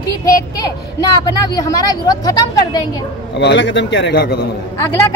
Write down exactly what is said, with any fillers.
फेंक के ना अपना हमारा विरोध खत्म कर देंगे। अब अगला कदम क्या रहेगा? अगला कदम अगला